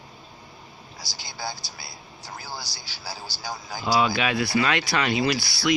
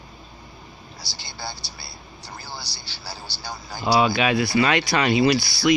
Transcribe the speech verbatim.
As it came back to me, the realization that it was now nighttime. Oh, guys, it's nighttime. He went to sleep.